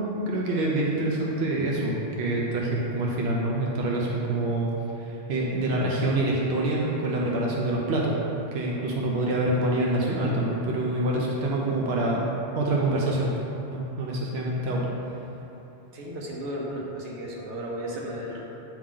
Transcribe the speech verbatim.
Creo que es bien interesante eso que trajeron como al final, ¿no? Esta relación como eh, de la región y la historia con la preparación de los platos, que incluso uno podría ver como a nivel nacional también, pero igual eso es tema como para otra conversación, no, no necesariamente ahora. Sí, no, sin duda alguna. Así que eso, ahora voy a hacer la de